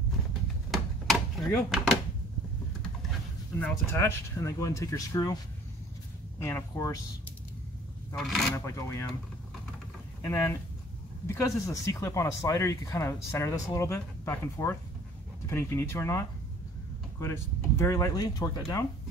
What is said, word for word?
There you go. And now it's attached, and then go ahead and take your screw, and of course, that'll just line up like O E M. And then, because this is a C-clip on a slider, you can kind of center this a little bit, back and forth, depending if you need to or not. Go ahead and very lightly torque that down.